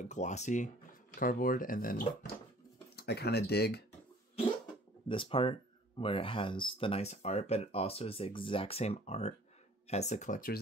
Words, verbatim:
glossy cardboard, and then I kind of dig this part where it has the nice art, but it also is the exact same art as the collector's